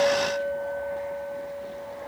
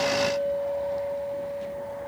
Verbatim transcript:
(no speech)